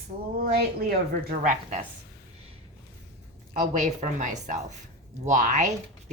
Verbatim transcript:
slightly over direct this away from myself. Why?